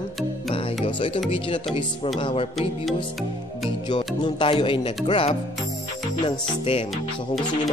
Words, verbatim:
maayos. So itong video na to is from our previous video nung tayo ay nag-graph ng stem. So kung gusto niyo